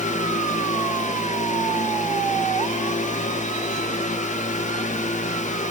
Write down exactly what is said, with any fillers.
(no speech)